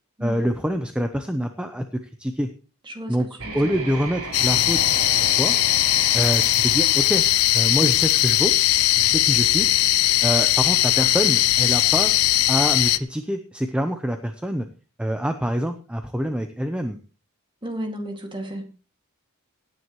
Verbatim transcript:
Heu, le problème parce que la personne n'a pas à te critiquer. Je vois ce que Donc tu veux au lieu dire. de remettre la faute sur toi, heu, tu peux te dire: «OK, heu, moi je sais ce que je vaux, je sais qui je suis, heu, par contre la personne, elle a pas à me critiquer». C'est clairement que la personne, heu, a par exemple un problème avec elle-même. Ouais, non, mais tout à fait.